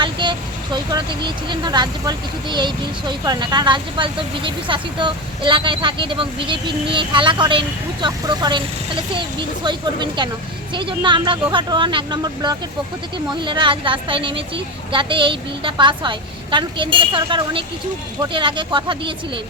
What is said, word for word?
কালকে সই করাতে গিয়েছিলেন, কারণ রাজ্যপাল কিছুতেই এই বিল সই করেন না, কারণ রাজ্যপাল তো বিজেপি শাসিত এলাকায় থাকেন এবং বিজেপি নিয়ে খেলা করেন, কুচক্র করেন, তাহলে সে বিল সই করবেন কেন? সেই জন্য আমরা গোঘাট ওয়ান এক নম্বর ব্লকের পক্ষ থেকে মহিলারা আজ রাস্তায় নেমেছি যাতে এই বিলটা পাস হয়, কারণ কেন্দ্রীয় সরকার অনেক কিছু ভোটের আগে কথা দিয়েছিলেন